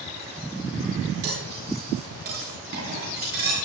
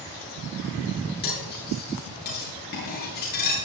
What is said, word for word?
(no speech)